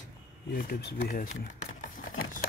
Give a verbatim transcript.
ये टिप्स भी है इसमें।